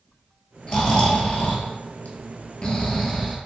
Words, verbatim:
(no speech)